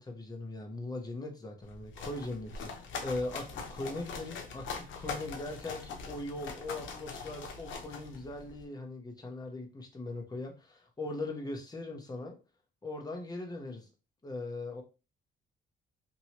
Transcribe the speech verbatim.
Tabii canım ya, Muğla cennet zaten, hani koy cenneti. Ee, koyuna gideriz. Aktif koyuna giderken ki o yol, o atmosfer, o koyun güzelliği, hani geçenlerde gitmiştim ben o koya. Oraları bir gösteririm sana. Oradan geri döneriz. Ee, o-